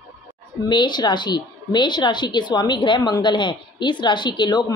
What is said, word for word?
मेष राशि। मेष राशि के स्वामी ग्रह मंगल हैं। इस राशि के लोग